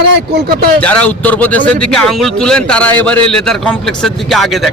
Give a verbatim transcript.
যারা উত্তরপ্রদেশের দিকে আঙুল তুলেন তারা এবারে লেদার কমপ্লেক্সের দিকে আগে দেখেন।